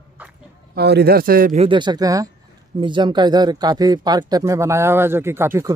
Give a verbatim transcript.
और इधर से व्यू देख सकते हैं म्यूजियम का। इधर काफ़ी पार्क टाइप में बनाया हुआ है जो कि काफ़ी खूब